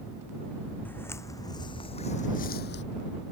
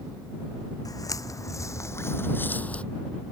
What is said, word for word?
(no speech)